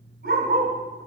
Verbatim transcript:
(no speech)